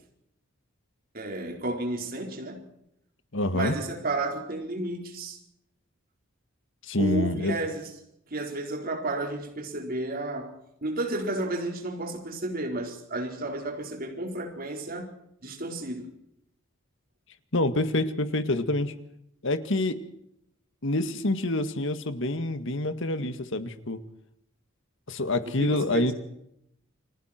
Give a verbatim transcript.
é, cognoscente, né? Mas Aham. esse aparato tem limites ou Sim. é- vieses que às vezes atrapalham a gente perceber a. Não estou dizendo que às vezes a gente não possa perceber, mas a gente talvez vai perceber com frequência distorcido. Não, perfeito, perfeito, exatamente. É que nesse sentido, assim, eu sou bem, bem materialista, sabe? Tipo, so- O que aquilo você aí.